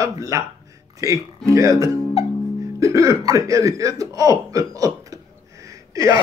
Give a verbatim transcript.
jävla tecken. Du brer ju ett avbrott.